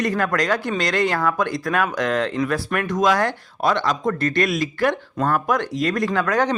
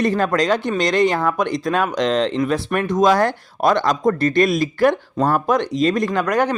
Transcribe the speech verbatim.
लिखना पड़ेगा कि मेरे यहाँ पर इतना इन्वेस्टमेंट हुआ है, और आपको डिटेल लिखकर वहाँ पर ये भी लिखना पड़ेगा कि